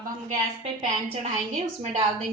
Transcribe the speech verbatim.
अब हम गैस पे पैन चढ़ाएंगे, उसमें डाल देंगे